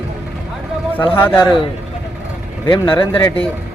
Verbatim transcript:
సలహాదారు వేం నరేందర్ రెడ్డి